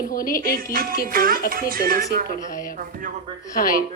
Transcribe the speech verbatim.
उन्होंने एक गीत के बोल अपने गले से कढ़ाया। हाय